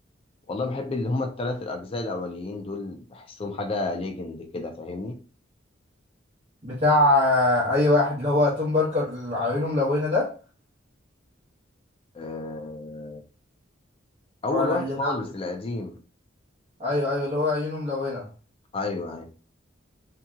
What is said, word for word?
والله بحب اللي هما التلات الأجزاء الأوليين دول، بحسهم حاجة ليجند كده، فاهمني؟ بتاع آه، اي واحد اللي هو توم باركر اللي عيونه ملونه ده؟ آه، أول ولا واحد اللي خالص بعده؟ القديم. ايوه ايوه، اللي هو عيونه ملونه. أيوه أيوه.